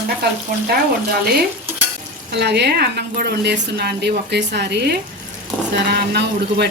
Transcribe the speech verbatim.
కలుపుకుంటా వండాలి. అలాగే అన్నం కూడా వండేస్తున్నా అండి ఒకేసారి. సరే అన్నం ఉడకబెట్టి